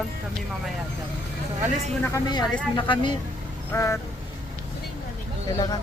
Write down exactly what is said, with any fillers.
Kami mamaya dyan. So alis muna kami, alis muna kami. At kailangan